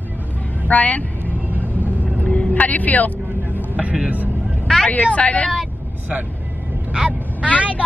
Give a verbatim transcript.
Ryan, how do you feel? I feel yes. Are you excited? Excited. I, I